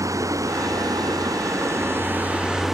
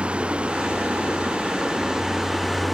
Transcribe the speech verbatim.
(no speech)